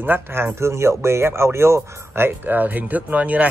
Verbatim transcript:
ngắt hàng thương hiệu bê ép Audio. Đấy, à, hình thức nó như này.